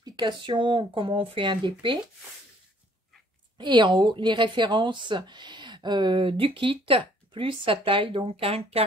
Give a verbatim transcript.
explication comment on fait un D P. Et en haut, les références euh, du kit, plus sa taille, donc un quarante.